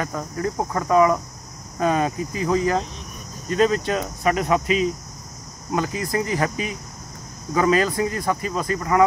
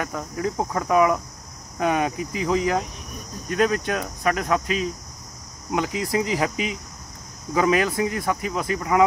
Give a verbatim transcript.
ਜਿਹੜੀ ਭੁੱਖ ਹੜਤਾਲ ਕੀਤੀ ਹੋਈ ਹੈ, ਜਿਹਦੇ ਵਿੱਚ ਸਾਡੇ ਸਾਥੀ ਮਲਕੀਤ ਸਿੰਘ ਜੀ ਹੈਪੀ, ਗੁਰਮੇਲ ਸਿੰਘ जी साथी बसी पठाना